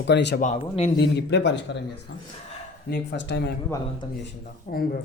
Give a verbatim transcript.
ఒక్క నిమిషం బాగు, నేను దీనికి ఇప్పుడే పరిష్కారం చేస్తాను. నీకు ఫస్ట్ టైం అయిపోయి బలవంతం చేసిందా?